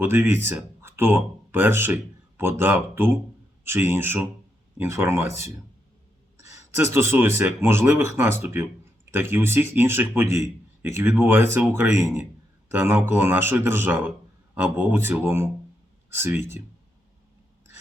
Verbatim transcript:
Подивіться, хто перший подав ту чи іншу інформацію. Це стосується як можливих наступів, так і усіх інших подій, які відбуваються в Україні та навколо нашої держави або у цілому світі.